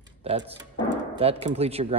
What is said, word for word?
That's, that completes your grind.